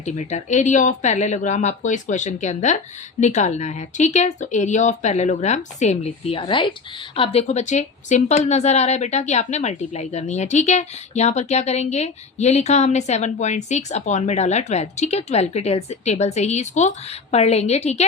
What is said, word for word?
Centimetre. Area of parallelogram आपको इस question के अंदर निकालना है, ठीक है। तो एरिया ऑफ पैरेललोग्राम सेम लिख दिया, राइट। अब देखो बच्चे सिंपल नजर आ रहा है बेटा कि आपने मल्टीप्लाई करनी है, ठीक है। यहाँ पर क्या करेंगे, ये लिखा हमने सेवन पॉइंट सिक्स अपॉन में डाला ट्वेल्व, ठीक है। ट्वेल्व के टेबल से ही इसको पढ़ लेंगे, ठीक है।